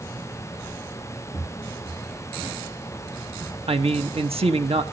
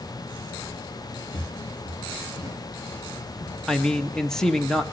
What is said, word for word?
I mean, in seeming not